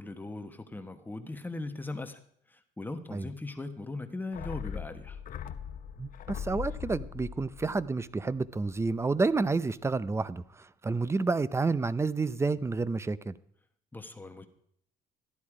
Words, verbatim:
كل دور وشكر المجهود بيخلّي الالتزام أسهل، ولو التنظيم أيوه. فيه شوية مرونة كده الجو بيبقى أريح. بس أوقات كده بيكون في حد مش بيحب التنظيم أو دايمًا عايز يشتغل لوحده، فالمدير بقى يتعامل مع الناس دي إزاي من غير مشاكل؟ بُص، هو المد